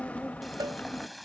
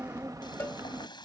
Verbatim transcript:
(no speech)